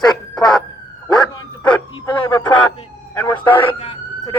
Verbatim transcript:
Satan profit. We're going to put people over profit, and we're starting that.